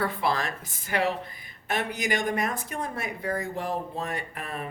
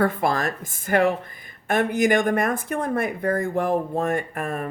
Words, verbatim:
font. So, um, you know, the masculine might very well want um,